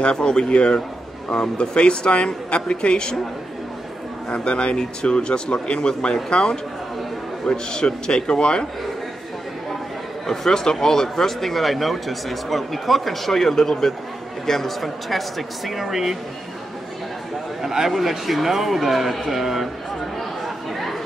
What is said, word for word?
I have over here um, the FaceTime application, and then I need to just log in with my account, which should take a while. But first of all, the first thing that I notice is, well, Nicole can show you a little bit, again, this fantastic scenery, and I will let you know that uh,